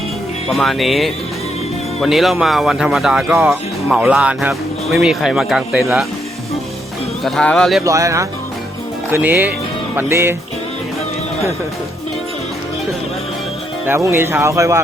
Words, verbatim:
ประมาณนี้วันนี้เรามาวันธรรมดาก็เหมาลานครับไม่มีใครมากางเต็นท์แล้วกระทะก็เรียบร้อยแล้วนะคืนนี้ฝันดีแล้วพรุ่งนี้เช้าค่อยว่า